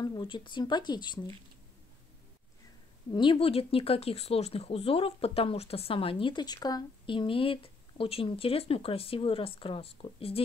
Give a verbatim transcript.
будет симпатичный. Не будет никаких сложных узоров, потому что сама ниточка имеет очень интересную красивую раскраску. Здесь